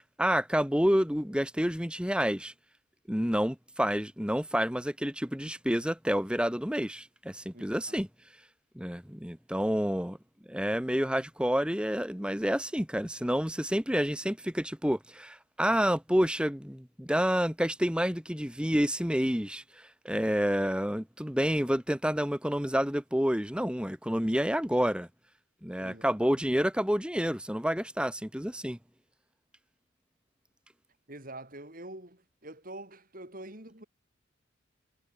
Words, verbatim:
Ah, acabou, eu gastei os vinte reais. Não faz, não faz mais aquele tipo de despesa até a virada do mês. É simples assim, né? Então, é meio hardcore, e é- mas é assim, cara. Senão você sempre, a gente sempre fica tipo, ah, poxa, dá, gastei mais do que devia esse mês. É, tudo bem, vou tentar dar uma economizada depois. Não, a economia é agora, né? Acabou o dinheiro, acabou o dinheiro. Você não vai gastar, simples assim. Exato. Eu, eu, eu tô, eu tô indo